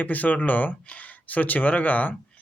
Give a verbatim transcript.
ఎపిసోడ్లో సో చివరగా